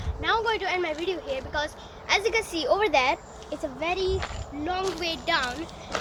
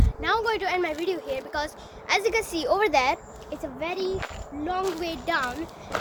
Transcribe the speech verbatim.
Now I'm going to end my video here because as you can see over there, it's a very long way down